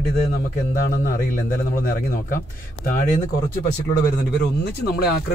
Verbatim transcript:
ഇത് നമുക്ക് എന്താണെന്ന് അറിയില്ല. എന്തായാലും നമ്മൾ ഇറങ്ങി നോക്കാം. താഴേന്ന് കുറച്ച് പശുക്കളോട് വരുന്നുണ്ട്. ഇവർ ഒന്നിച്ച് നമ്മളെ ആക്രമിക്കും.